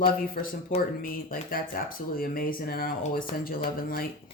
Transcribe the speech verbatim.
Love you for supporting me. Like, that's absolutely amazing. And I'll always send you love and light.